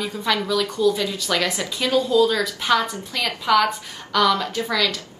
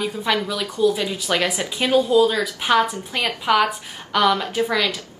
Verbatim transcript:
You can find really cool vintage, like I said, candle holders, pots and plant pots, um, different